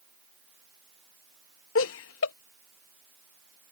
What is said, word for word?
(no speech)